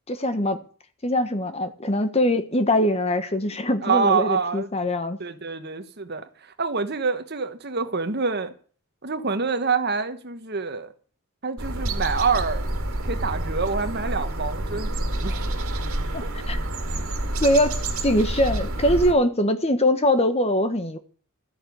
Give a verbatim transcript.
就像什么就像什么呃，可能对于意大利人来说就是哦菠萝味的披哦，萨这样子。对对对，是的。哎，我这个这个这个馄饨，我这个馄饨它还就是它就是买二可以打折，我还买两包，真服。对，要谨慎。可是这种怎么进中超的货，我很疑惑。